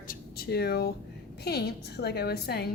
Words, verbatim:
to paint, like I was saying,